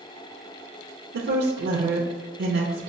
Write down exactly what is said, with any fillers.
The first letter, the next